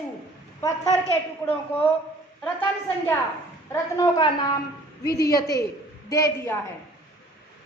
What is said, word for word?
पत्थर के टुकड़ों को रतन संज्ञा, रत्नों का नाम विधीयते दे दिया है।